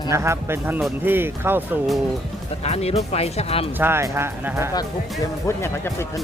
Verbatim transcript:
นะครับเป็นถนนที่เข้าสู่สถานีรถไฟชะอำใช่ฮะนะฮะแล้วก็ทุกเดือนวันพุธเนี่ยเขาจะปิดถนน